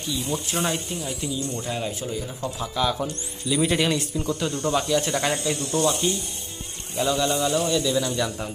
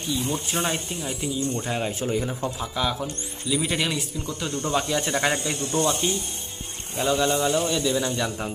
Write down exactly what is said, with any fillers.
কি ইমোট ছিল না, I think I think emote. হ্যাঁ গাইস চলো, এখানে সব ফাঁকা এখন, লিমিটেড এখানে স্পিন করতে হবে, দুটো বাকি আছে, দেখা যাক গাইস দুটো বাকি, গেল গেল গেল এ দেবেন আমি জানতাম।